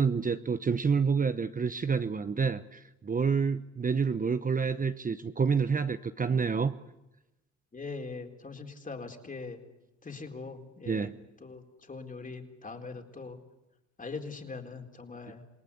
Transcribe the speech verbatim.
이제 또 점심을 먹어야 될 그런 시간이고 한데 뭘 메뉴를 뭘 골라야 될지 좀 고민을 해야 될 것 같네요. 예, 예, 점심 식사 맛있게 드시고, 예, 예. 또 좋은 요리 다음에도 또 알려주시면은 정말